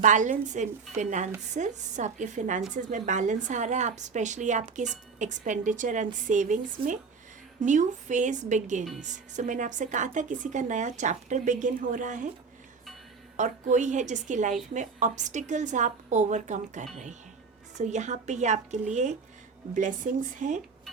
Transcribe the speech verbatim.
Balance इन finances, आपके finances में balance आ रहा है, आप स्पेशली आपके एक्सपेंडिचर एंड सेविंग्स में। न्यू फेज बिगिन्स, सो मैंने आपसे कहा था किसी का नया चैप्टर बिगिन हो रहा है और कोई है जिसकी लाइफ में ऑब्स्टिकल्स आप ओवरकम कर रहे हैं। सो so, यहाँ पे ये आपके लिए ब्लेसिंग्स हैं।